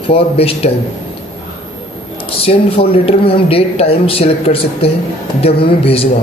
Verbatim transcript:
For best time. Send for letter में हम date time select कर सकते हैं जब हमें भेजना